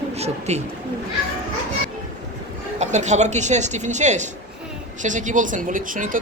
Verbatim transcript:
সত্যি? আপনার খাবার কি শেষ? টিফিন শেষ? শেষে কি বলছেন বলি শুনি তো।